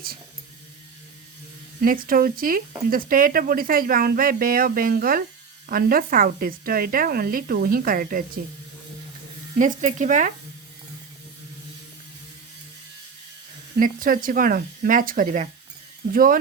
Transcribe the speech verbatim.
Next होची the state of Odisha is bound by bay of Bengal on the south east तो यहाँ only to he correct अच्छी। Next देखा next अच्छी कौन मैच करवा जोन